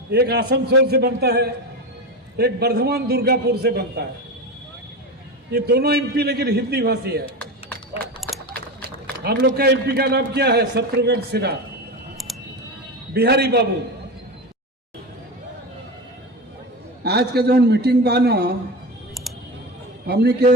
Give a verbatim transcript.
एक आसनसोल से बनता है, एक बर्धमान दुर्गापुर से बनता है। ये दोनों एमपी लेकिन हिंदी भाषी है। हम लोग का एमपी का नाम क्या है? शत्रुघ्न सिन्हा, बिहारी बाबू। आज के जो मीटिंग बानो हमने के